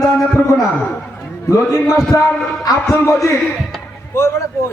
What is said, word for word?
Netrokona lodging master Abdul Majid